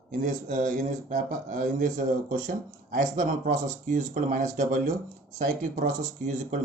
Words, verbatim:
in this uh, in this paper uh, in this uh, question, isothermal process Q is equal to minus W, cyclic process Q is equal to